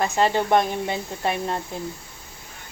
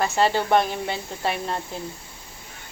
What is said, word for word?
Pasado ba ang invento time natin?